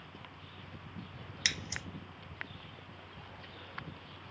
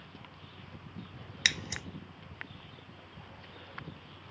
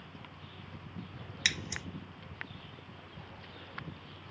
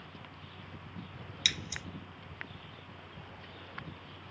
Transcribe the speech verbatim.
(no speech)